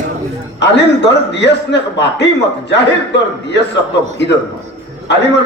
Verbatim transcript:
আলিম তোর দিয়েছ নে বাকি মত জাহিল তোর দিয়েছ তো ভিতর মত আলিম